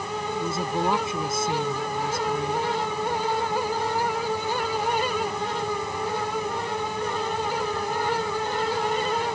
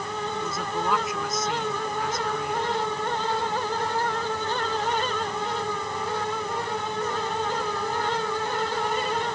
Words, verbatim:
It was a voluptuous scene at this point.